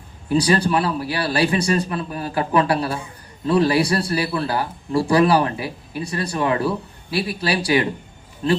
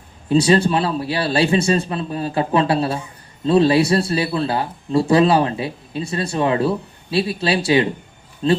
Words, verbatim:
Insurance మనం life insurance మనం కట్టుకుంటాం కదా, నువ్వు లైసెన్స్ లేకుండా నువ్వు తోలినావంటే ఇన్సూరెన్స్ వాడు నీకు క్లెయిమ్ చేయడు.